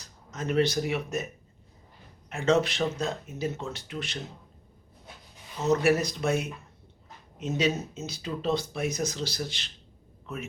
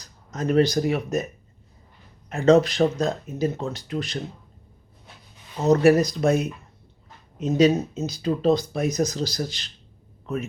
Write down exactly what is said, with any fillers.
anniversary of the adoption of the Indian Constitution, organized by Indian Institute of Spices Research, Kozhikode.